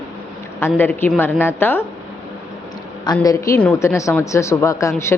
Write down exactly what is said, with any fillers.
అందరికీ మరణాత, అందరికీ నూతన సంవత్సర శుభాకాంక్షలు.